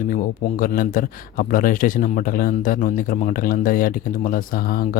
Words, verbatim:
तुम्ही ओपन केल्यानंतर आपला रजिस्ट्रेशन नंबर टाकल्यानंतर नोंदणी क्रमांक टाकल्यानंतर या ठिकाणी तुम्हाला सहा अंक